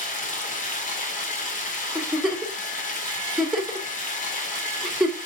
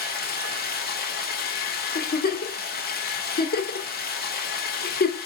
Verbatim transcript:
(no speech)